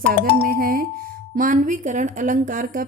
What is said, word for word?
सागर में है। मानवीकरण अलंकार का